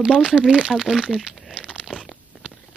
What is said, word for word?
Vamos a abrir a Gunter.